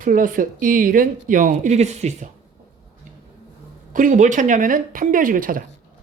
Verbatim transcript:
플러스 일은 영 이렇게 쓸 수 있어. 그리고 뭘 찾냐면은 판별식을 찾아.